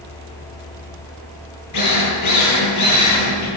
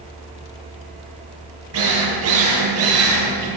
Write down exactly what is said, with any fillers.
(no speech)